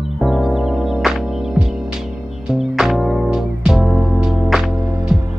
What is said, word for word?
(no speech)